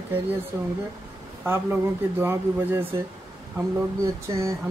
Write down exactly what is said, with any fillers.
खैरियत से होंगे। आप लोगों की दुआओं की वजह से हम लोग भी अच्छे हैं। हम